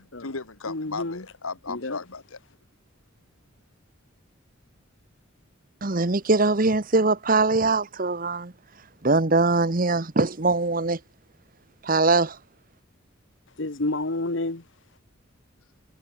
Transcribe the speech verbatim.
So. Two different companies. Mm-hmm. My bad. I'm, I'm yep. sorry about that. Let me get over here and see what Palo Alto um, done done here this morning. Palo. This morning.